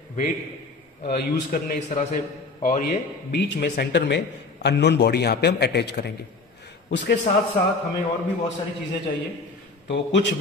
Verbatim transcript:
Weight use करने इस तरह से, और ये बीच में सेंटर में अननोन बॉडी यहाँ पे हम अटैच करेंगे। उसके साथ साथ हमें और भी बहुत सारी चीजें चाहिए, तो कुछ